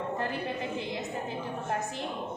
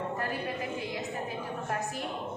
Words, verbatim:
Dari P T G I S T T Bekasi